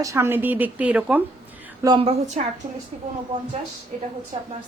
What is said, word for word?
সামনে দিয়ে দেখতে এরকম, লম্বা হচ্ছে আটচল্লিশ থেকে উনপঞ্চাশ, এটা হচ্ছে আপনার